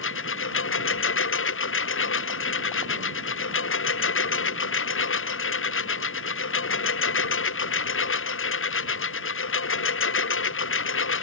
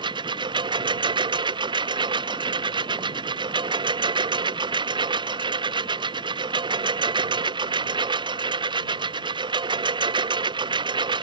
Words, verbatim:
(no speech)